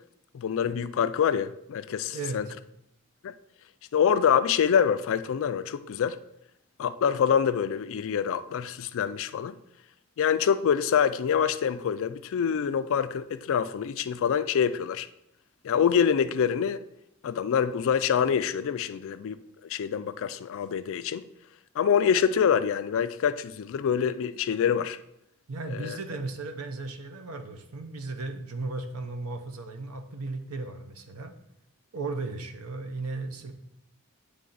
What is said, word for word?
Bunların büyük parkı var ya. Merkez Evet. Center. Şimdi orada abi şeyler var. Faytonlar var. Çok güzel. Atlar falan da böyle iri yarı atlar. Süslenmiş falan. Yani çok böyle sakin, yavaş tempoyla bütün o parkın etrafını, içini falan şey yapıyorlar. Yani o geleneklerini adamlar uzay çağını yaşıyor değil mi şimdi? Bir şeyden bakarsın A B D için. Ama onu yaşatıyorlar yani. Belki kaç yüzyıldır böyle bir şeyleri var. Yani bizde de mesela benzer şeyler var dostum. Bizde de Cumhurbaşkanlığı Muhafız Alayı'nın atlı birlikleri var mesela. Orada yaşıyor. Yine